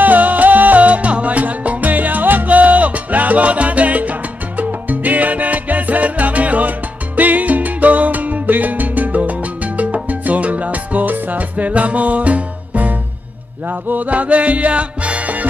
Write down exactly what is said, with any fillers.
para bailar con ella, oco. La boda de ella tiene que ser la mejor. Ding dong, ding dong, son las cosas del amor. La boda de ella